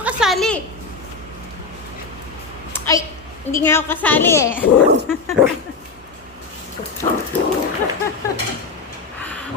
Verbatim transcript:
Kasali. Ay, hindi nga ako kasali eh.